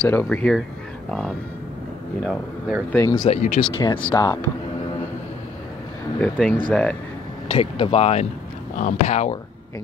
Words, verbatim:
Said over here, um, you know, there are things that you just can't stop. There are things that take divine um, power